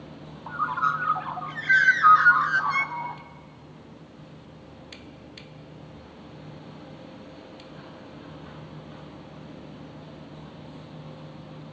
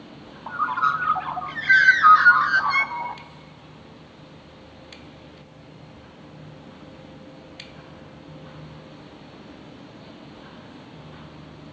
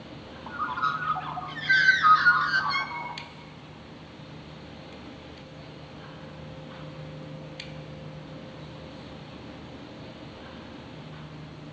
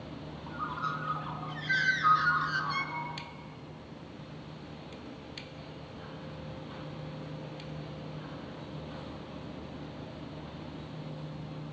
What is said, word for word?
(no speech)